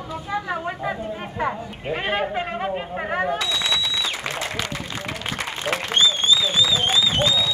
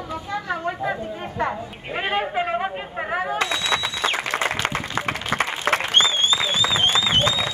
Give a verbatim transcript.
Convocar la vuelta ciclista. Líderes de negocios cerrados.